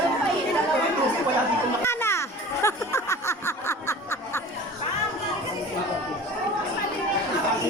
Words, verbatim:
Ana!